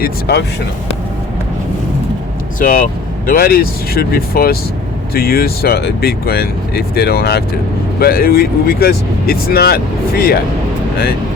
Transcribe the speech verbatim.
it's optional. So nobody's should be forced to use uh, Bitcoin if they don't have to. But it, because it's not fiat, right?